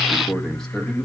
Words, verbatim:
Recording starting.